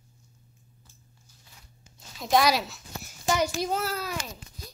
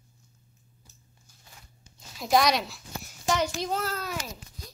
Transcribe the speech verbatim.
I got him. Guys, we won!